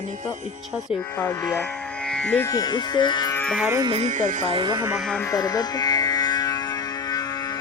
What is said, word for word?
करने का इच्छा से उखाड़ लिया, लेकिन उसे धारण नहीं कर पाए। वह महान पर्वत